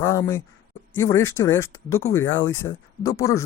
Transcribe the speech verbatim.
руками і врешті-решт доковирялися до порожнини.